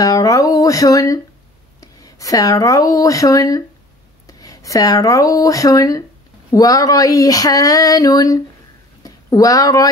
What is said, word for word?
فروح فروح فروح وريحان وريحان